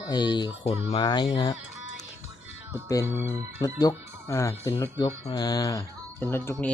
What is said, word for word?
ไอ้ขนไม้นะจะเป็นน็อตยกอ่าเป็นน็อตยกอ่าเป็นน็อตยกนี้